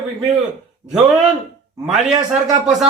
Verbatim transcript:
मी घेऊन मालियासारखा पसार